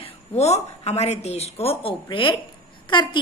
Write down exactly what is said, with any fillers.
वो हमारे देश को ऑपरेट करती